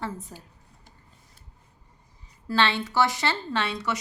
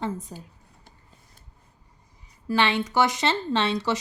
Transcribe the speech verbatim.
answer. Ninth question. Ninth question.